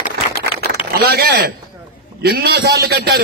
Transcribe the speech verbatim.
అలాగే ఎన్నోసార్లు కట్టారు.